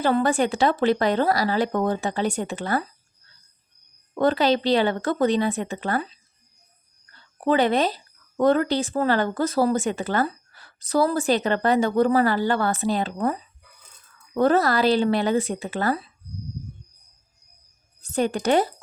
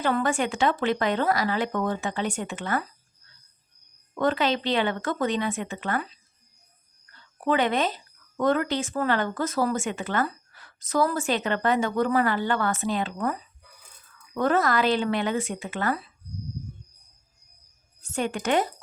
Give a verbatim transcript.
ரொம்ப சேர்த்துட்டா புளிப்பாயிரும். அதனால் இப்போ ஒரு தக்காளி சேர்த்துக்கலாம். ஒரு கைப்பிடி அளவுக்கு புதினா சேர்த்துக்கலாம். கூடவே ஒரு டீஸ்பூன் அளவுக்கு சோம்பு சேர்த்துக்கலாம். சோம்பு சேர்க்குறப்ப இந்த குருமா நல்லா வாசனையாக இருக்கும். ஒரு ஆறு ஏழு மிளகு சேர்த்துக்கலாம். சேர்த்துட்டு